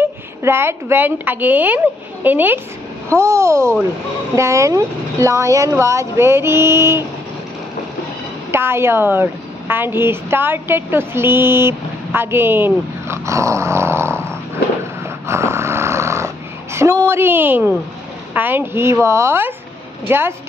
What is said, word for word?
rat went again in its hole. Then lion was very tired and he started to sleep again. Snoring, and he was just